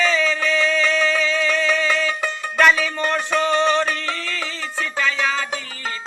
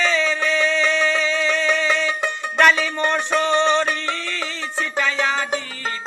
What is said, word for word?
রে ডালি মশরি ছিটাইয়া দি